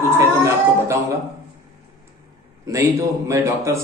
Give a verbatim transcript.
कुछ है तो मैं आपको बताऊंगा, नहीं तो मैं डॉक्टर